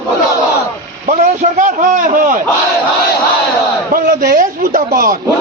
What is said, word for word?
Bangladesh সরকার হায় হায়, Bangladesh মুর্দাবাদ।